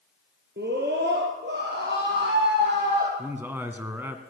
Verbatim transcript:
One's eyes are at